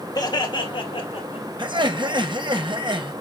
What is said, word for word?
(no speech)